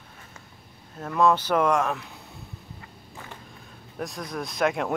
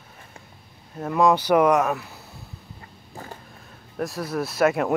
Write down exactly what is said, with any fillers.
And I'm also, uh, this is the second week.